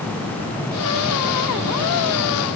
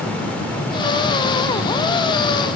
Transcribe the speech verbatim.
(no speech)